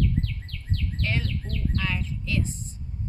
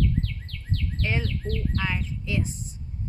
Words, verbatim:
L U R S.